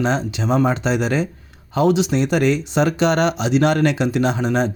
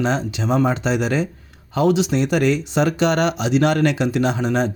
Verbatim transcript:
ಜಮಾ ಮಾಡ್ತಾ ಇದ್ದಾರೆ. ಹೌದು ಸ್ನೇಹಿತರೆ, ಸರ್ಕಾರ ಹದಿನಾರನೇ ಕಂತಿನ ಹಣನ